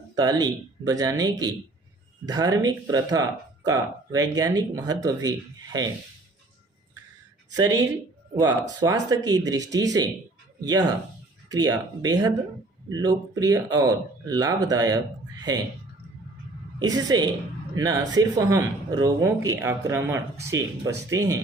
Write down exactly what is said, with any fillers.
ताली बजाने की धार्मिक प्रथा का वैज्ञानिक महत्व भी है। शरीर व स्वास्थ्य की दृष्टि से यह क्रिया बेहद लोकप्रिय और लाभदायक है। इससे न सिर्फ हम रोगों के आक्रमण से बचते हैं